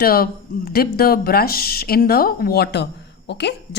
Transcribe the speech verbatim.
uh, dip the brush in the water. Okay,